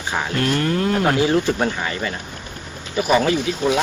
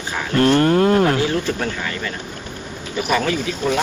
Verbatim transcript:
ขาดเลยแต่ตอนนี้รู้สึกมันหายไปนะเจ้าของก็อยู่ที่โคราช